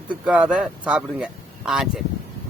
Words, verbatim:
எடுத்துக்காத சாப்பிடுங்க. ஆ சரி.